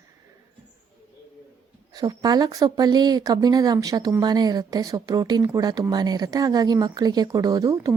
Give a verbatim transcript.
So ಪಾಲಕ್ ಸೊಪ್ಪಲ್ಲಿ ಕಬ್ಬಿಣದ ಅಂಶ ತುಂಬಾ ಇರುತ್ತೆ. ಸೊ ಪ್ರೋಟೀನ್ ಕೂಡ ತುಂಬಾ ಇರುತ್ತೆ. ಹಾಗಾಗಿ ಮಕ್ಕಳಿಗೆ ಕೊಡೋದು ತುಂಬ